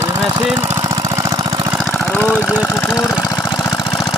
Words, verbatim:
machine আর ওই যে পুকুর